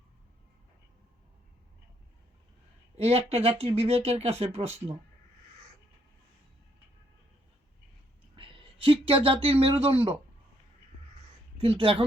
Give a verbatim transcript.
এই একটা জাতির বিবেকের কাছে প্রশ্ন। শিক্ষা জাতির মেরুদণ্ড, কিন্তু এখন